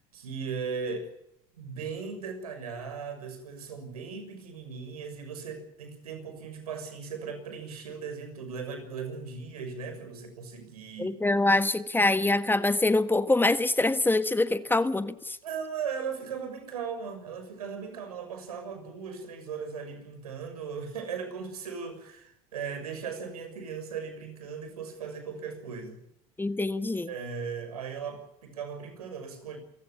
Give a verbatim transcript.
que é bem detalhado, as coisas são bem pequenininhas e você tem que ter um pouquinho de paciência para preencher o desenho todo. Leva, leva dias, né, para você conseguir. Então, eu acho que aí acaba sendo um pouco mais estressante do que calmante. Não, ela ficava bem calma, ela ficava bem calma, ela passava duas, três horas ali pintando, era como se eu é, deixasse a minha criança ali brincando e fosse fazer qualquer coisa. Entendi. É, aí ela ficava brincando, ela escolhia.